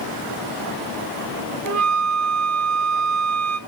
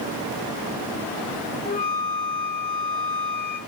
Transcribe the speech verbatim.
(no speech)